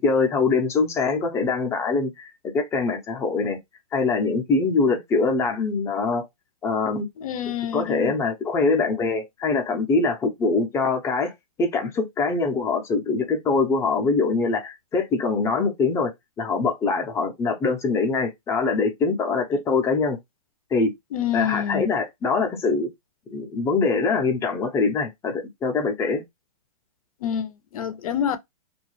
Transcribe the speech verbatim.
chơi thâu đêm suốt sáng có thể đăng tải lên các trang mạng xã hội này, hay là những chuyến du lịch chữa lành uh, uh, Ừm. có thể mà khoe với bạn bè, hay là thậm chí là phục vụ cho cái cái cảm xúc cá nhân của họ, sự tự cho cái tôi của họ. Ví dụ như là sếp chỉ cần nói một tiếng thôi là họ bật lại và họ nộp đơn xin nghỉ ngay, đó là để chứng tỏ là cái tôi cá nhân. Thì à, Hải thấy Ừm. là đó là cái sự vấn đề rất là nghiêm trọng ở thời điểm này và cho các bạn trẻ. Ừm, ừ, đúng rồi.